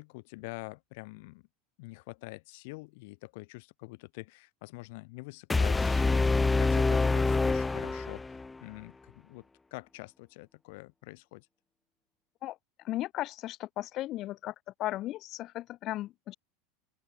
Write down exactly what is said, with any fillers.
у тебя прям не хватает сил, и такое чувство, как будто ты, возможно, не высыпаешься хорошо. М, к Вот как часто у тебя такое происходит? Ну, мне кажется, что последние вот как-то пару месяцев это прям